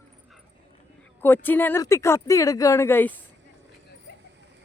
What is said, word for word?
കൊച്ചിനെ നിർത്തി കത്തി എടുക്കുകയാണ് ഗൈസ്.